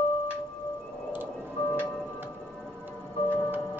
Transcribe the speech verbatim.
(no speech)